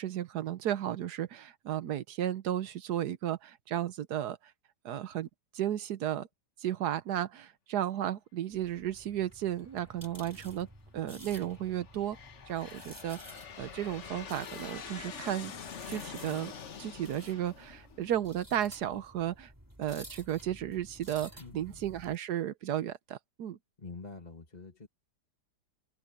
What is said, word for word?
事情可能最好就是，呃，每天都去做一个这样子的，呃，很精细的计划。那这样的话离截止日期越近，那可能完成的，呃，内容会越多。这样我觉得，呃，这种方法可能就是看具体的具体的这个任务的大小和，呃，这个截止日期的临近还是比较远的，嗯。明白了，我觉得这